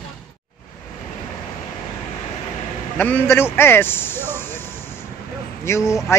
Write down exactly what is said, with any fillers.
năm W S New